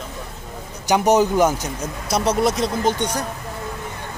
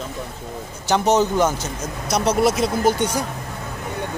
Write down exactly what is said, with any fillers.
চাম্পা ওইগুলো আনছেন। চাম্পাগুলো কিরকম বলতেছে?